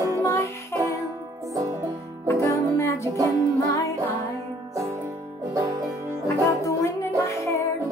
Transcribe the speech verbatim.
in my hands, I got magic in my eyes, I got the wind in my hair to